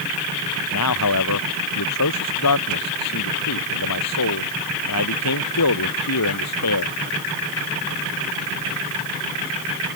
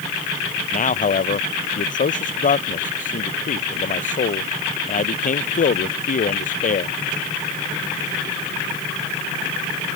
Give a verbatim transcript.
Now, however, the atrocious darkness seemed to creep into my soul, and I became filled with fear and despair.